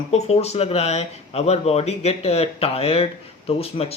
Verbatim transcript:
हमको फोर्स लग रहा है, आवर बॉडी गेट टायर्ड, तो उस